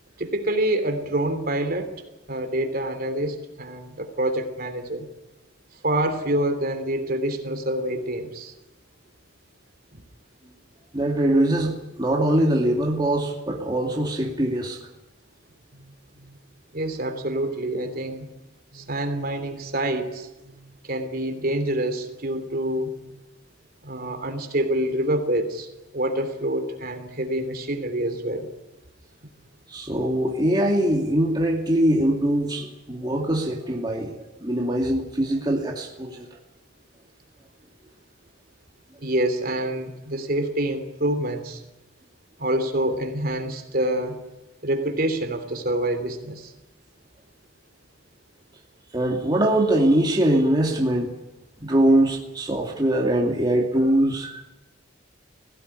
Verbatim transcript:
Typically, a drone pilot, a data analyst, and a project manager, far fewer than the traditional survey teams. That reduces not only the labor cost but also safety risk. Yes, absolutely. I think sand mining sites can be dangerous due to uh, unstable riverbeds, water float, and heavy machinery as well. So A I indirectly improves worker safety by minimizing physical exposure. Yes, and the safety improvements also enhance the reputation of the survey business. And what about the initial investment, drones, software, and A I tools?